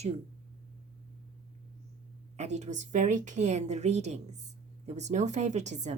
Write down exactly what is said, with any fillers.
two. And it was very clear in the readings. There was no favoritism.